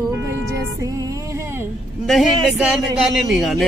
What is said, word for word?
तो भाई जैसे हैं नहीं, गाने गाने नहीं गाने।